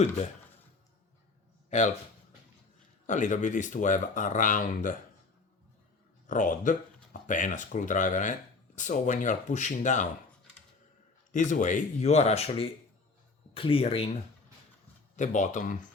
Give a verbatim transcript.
Good. Help. A little bit is to have a round rod, a pen, a screwdriver, eh? So when you are pushing down this way, you are actually clearing the bottom